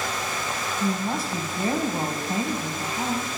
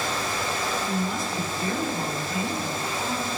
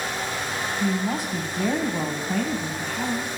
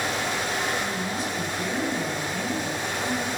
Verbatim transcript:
You must be very well acquainted with the house.